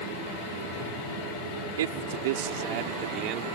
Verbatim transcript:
If this is added at the end,